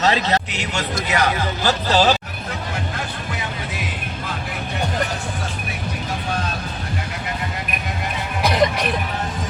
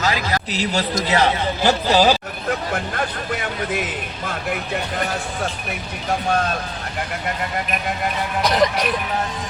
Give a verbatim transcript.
हार घ्या, ती वस्तू घ्या फक्त पन्नास रुपयांमध्ये. महागाईच्या काळात सस्त्याची कमाल.